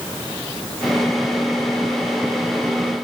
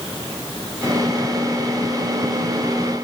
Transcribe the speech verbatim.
(no speech)